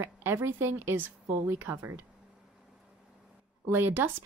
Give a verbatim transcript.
everything is fully covered. Lay a dustpan